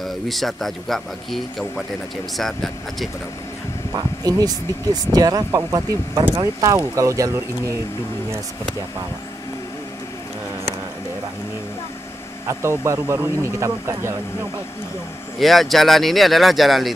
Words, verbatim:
wisata juga bagi Kabupaten Aceh Besar dan Aceh pada umumnya. Pak, ini sedikit sejarah Pak Bupati barangkali tahu kalau jalur ini dulunya seperti apa Pak? Nah, daerah ini atau baru-baru ini kita buka jalan ini Pak? Ya, jalan ini adalah jalan